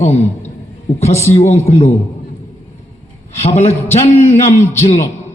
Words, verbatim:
Ong ukasi wong kuno habala jangam jelok